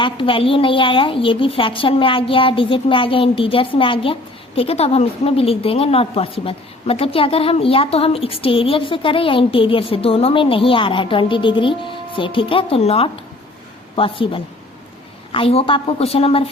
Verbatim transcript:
Exact value नहीं आया, ये भी फ्रैक्शन में आ गया, डिजिट में आ गया, इंटीजर्स में आ गया, ठीक है। तो अब हम इसमें भी लिख देंगे नॉट पॉसिबल। मतलब कि अगर हम या तो हम एक्सटीरियर से करें या इंटीरियर से, दोनों में नहीं आ रहा है ट्वेंटी डिग्री से, ठीक है, तो नॉट पॉसिबल। आई होप आपको क्वेश्चन नंबर